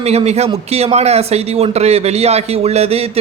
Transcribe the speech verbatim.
மிக மிக முக்கியமான செய்தி ஒன்று வெளியாகி உள்ளது.